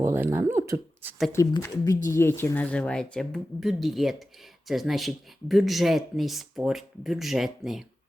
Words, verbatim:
Ну, тут такі бюдієті називається, бюдієт. Це значить бюджетний спорт, бюджетний.